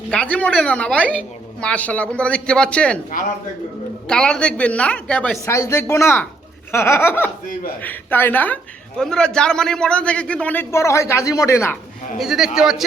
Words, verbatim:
Gazi model না ভাই, মাশাআল্লাহ বন্ধুরা দেখতে পাচ্ছেন। কালার দেখবেন না কে ভাই, সাইজ দেখবো না তাই না বন্ধুরা? জার্মানি মডেল থেকে কিন্তু অনেক বড় হয় গাজী মডেল না। এই যে দেখতে পাচ্ছেন